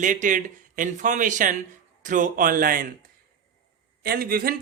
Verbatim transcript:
related information through online। यानी विभिन्न